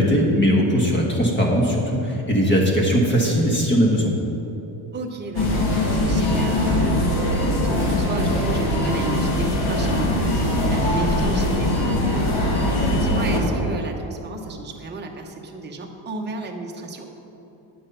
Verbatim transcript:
Mais il repose sur la transparence surtout et des vérifications faciles s'il y en a besoin. OK, d'accord, c'est super. En soi, je mange mon travail de suite, et cetera, chez moi. Mais finalement, j'ai des dis-moi, est-ce que, heu, la transparence, ça change vraiment la perception des gens envers l'administration?